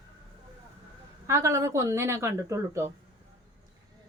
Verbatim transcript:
ആ കളറൊക്കെ ഒന്നേ ഞാൻ കണ്ടിട്ടുള്ളൂ കേട്ടോ.